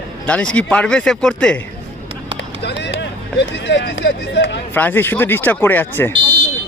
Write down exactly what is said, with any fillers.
দানিশ কি পারবে সেভ করতে? ফ্রান্সিস শুধু ডিস্টার্ব করে যাচ্ছে।